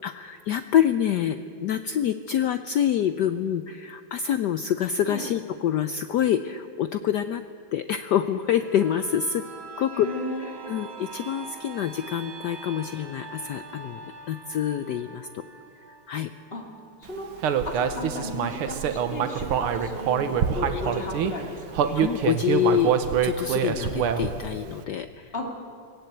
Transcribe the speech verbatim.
あ、やっぱりね、夏日中暑い分、朝の清々しいところはすごいお得だなって思えてます。すっごく、うん、一番好きな時間帯かもしれない、朝、あの、夏で言いますと。はい。あ、その、Hello あ、guys, this is my headset or microphone. I record it with high quality. Hope you あの、5 can hear my 時 voice ちょ very っと過 clear ぎに as は出てい well. たいので、あ、